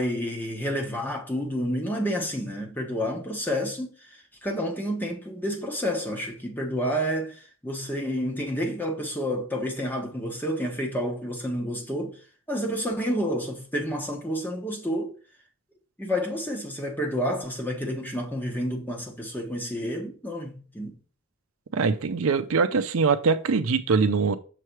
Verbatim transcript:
e relevar tudo. E não é bem assim, né? Perdoar é um processo que cada um tem o tempo desse processo. Eu acho que perdoar é você entender que aquela pessoa talvez tenha errado com você ou tenha feito algo que você não gostou. Mas a pessoa nem errou, ela só teve uma ação que você não gostou e vai de você. Se você vai perdoar, se você vai querer continuar convivendo com essa pessoa e com esse erro, não, entendeu? Ah, entendi. É, pior que assim, eu até acredito ali no,